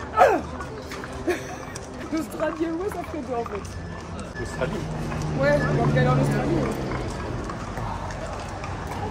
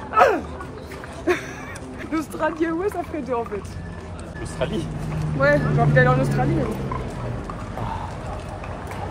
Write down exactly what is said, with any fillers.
L'Australie, ouais, ça ferait deux en fait. L'Australie? Ouais, genre qu'elle est en Australie. Ouais.